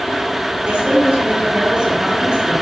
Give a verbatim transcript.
Extremosamente generoso, amplísimo.